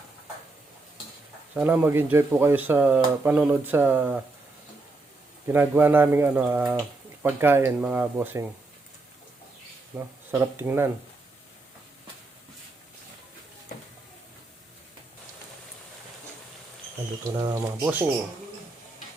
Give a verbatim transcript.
Sana mag-enjoy po kayo sa panonood sa ginagawa naming ano, uh, pagkain mga bossing. No? Sarap tingnan. Nandito na mga bossing.